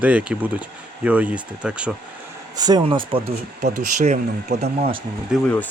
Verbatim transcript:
деякі будуть його їсти. Так що все у нас по-душевному, по-домашньому. Диви, ось